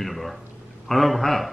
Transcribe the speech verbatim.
peanut butter. I never have.